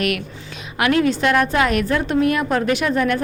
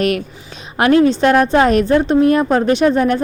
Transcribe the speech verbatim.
आणि विस्ताराचा आहे. जर तुम्ही या परदेशात जाण्याचा